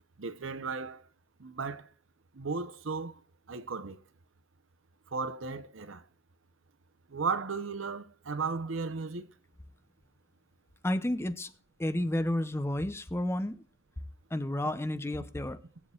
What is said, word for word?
different vibe, but both so iconic for that era. What do you love about their music? I think it's Eddie Vedder's voice for one, and the raw energy of their